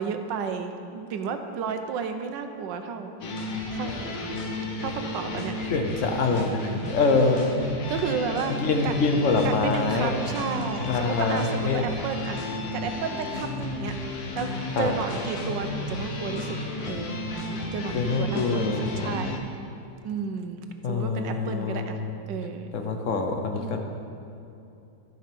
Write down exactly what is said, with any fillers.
เยอะไปปิ่นว่าร้อยตัวยังไม่น่ากลัวเท่าเท่าเท่าคำตอบอันเนี้ยเกิดจะอะไรนะเออก็คือแบบว่ากินกินผลไม้ไม่เป็นคำใช่สมมติว่าสมมติว่าแอปเปิ้ลอ่ะกัดแอปเปิ้ลเป็นคำอย่างเงี้ยแล้วเจอหนอนกี่ตัวถึงจะน่ากลัวที่สุดเออเจอหนอนกี่ตัวน่ากลัวที่สุดใช่อืมสมมติว่าเป็นแอปเปิ้ลก็ได้อ่ะเออแต่ว่าขออันนี้กัน